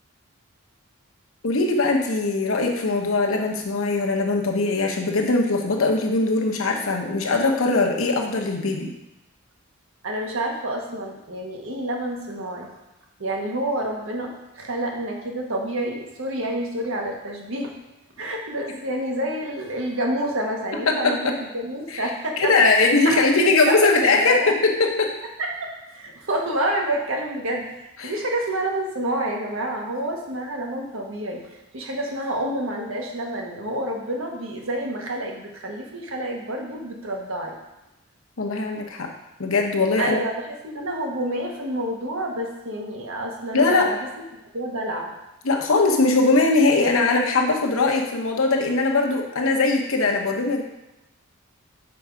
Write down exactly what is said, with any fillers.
قولي لي بقى انتي رأيك في موضوع لبن صناعي ولا لبن طبيعي؟ عشان بجد انا متلخبطة قوي اليومين دول، مش عارفة ومش قادرة اقرر ايه افضل للبيبي. انا مش عارفة اصلا يعني ايه لبن صناعي. يعني هو ربنا خلقنا كده طبيعي، سوري يعني سوري على التشبيه. بس يعني زي ال- الجاموسة مثلا، ينفع نجيب الجاموسة؟ كده يعني خليتيني جاموسة في الاخر. والله أنا بتكلم بجد. مفيش حاجة اسمها لبن صناعي يا جماعة، هو اسمها لبن طبيعي. مفيش حاجة اسمها أم ما عندهاش لبن، هو ربنا بي زي ما خلقك بتخلفي خلقك برضو بترضعي. والله عندك حق بجد، والله انا. انا بحس ان انا هجوميه في الموضوع، بس يعني اصلا لا لا بحس ان الموضوع دلع. لا خالص، مش هجومية نهائي. انا انا بحب اخد رأيك في الموضوع ده، لان انا برضو انا زيك كده، انا بقول لك